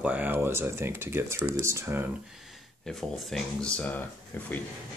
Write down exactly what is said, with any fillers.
hours, I think, to get through this turn if all things, uh, if we